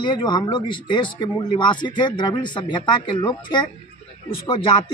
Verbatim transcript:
ये जो हम लोग इस देश के मूल निवासी थे, द्रविड़ सभ्यता के लोग थे, उसको जाति